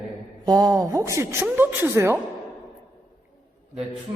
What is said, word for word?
와, 혹시 춤도 추세요? 네, 춤